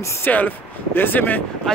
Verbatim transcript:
himself, you see me?